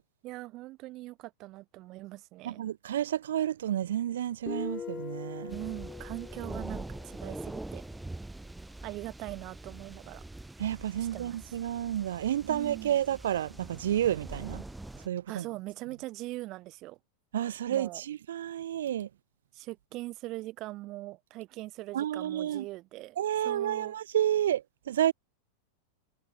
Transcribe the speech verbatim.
いや、本当に良かったなって思いますやっぱね。会社変えるとね、全然違いますよね。うん、環境がなんか違いすぎて、ありがたいなと思いながらえ、やっぱ全然してます。違うんだ。エンタメうん。系だから、なんか自由みたいな、そういうことあ、なの。そう、めちゃめちゃ自由なんですよ。あ、それも一番いい。う、出勤する時間も、退勤するあ時間も自あ、由で、えー、羨そう、ましい。在